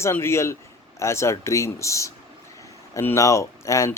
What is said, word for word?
unreal as our dreams. And now, and